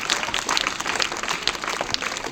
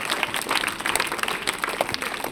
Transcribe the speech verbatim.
(no speech)